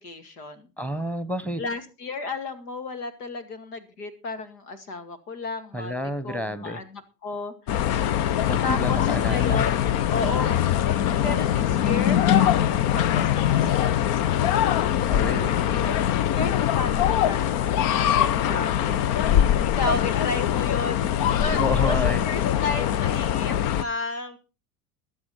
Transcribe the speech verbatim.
vacation. Ah, bakit? Last year alam mo wala talagang nag-greet parang yung asawa ko lang, mami Hala, ko, mga grabe. anak ko. Ba't di ba Tapos makaalala? ngayon oo, kasi pero this year this year nagpapakita kami diretso. Ikaw i-try mo yun. For Oo for nga, the eh. first time sa years, ma'am.